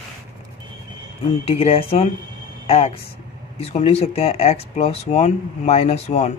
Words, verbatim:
integration x, इसको हम लिख सकते हैं x plus one minus one